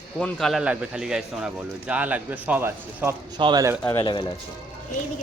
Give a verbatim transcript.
কোন কালার লাগবে খালি গাইস তোমরা বলো, যা লাগবে সব আছে, সব সব অ্যাভেলেবেল আছে।